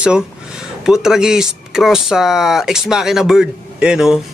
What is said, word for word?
So, Putragis cross sa uh, ex-machina bird. Ayan o.